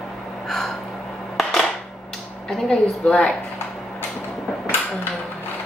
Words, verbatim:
I think I used black. Um,